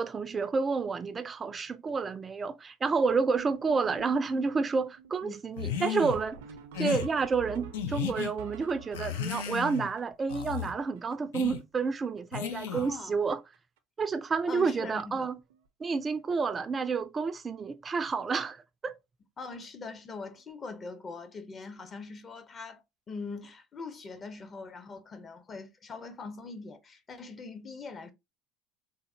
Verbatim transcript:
同学会问我你的考试过了没有，然后我如果说过了，然后他们就会说恭喜你，但是我们这亚洲人中国人我们就会觉得你要我要拿了 A 要拿了很高的分分数你才应该恭喜我，但是他们就会觉得哦你已经过了那就恭喜你太好了。嗯，是的是的，我听过德国这边好像是说他嗯入学的时候然后可能会稍微放松一点，但是对于毕业来